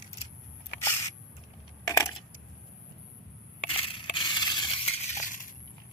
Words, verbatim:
(no speech)